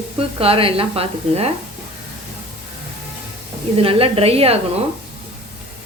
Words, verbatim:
உப்பு காரம் எல்லாம் பார்த்துக்குங்க. இது நல்லா ட்ரை ஆகணும்.